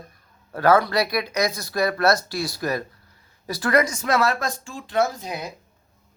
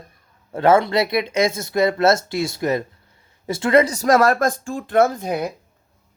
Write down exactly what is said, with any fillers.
Round bracket S square plus T square. Student इसमें हमारे पास to terms हैं,